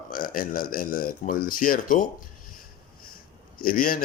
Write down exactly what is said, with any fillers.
en la, en la, como del desierto, y bien